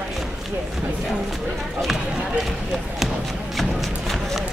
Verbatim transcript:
Yes.